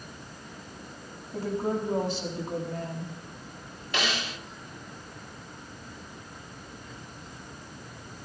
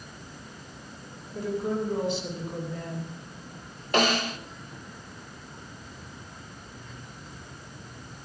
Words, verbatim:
The good wills of the good man.